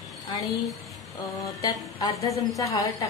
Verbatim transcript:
आणि त्यात अर्धा चमचा हळद टाक